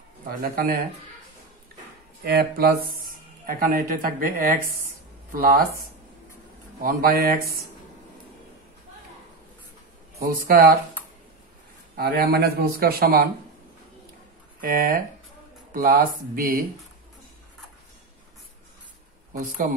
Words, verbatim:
তাহলে এখানে এ প্লাস এখানে এটা থাকবে x plus one by x whole square R A minus B whole square সমান এ প্লাস বি হোল স্কয়ার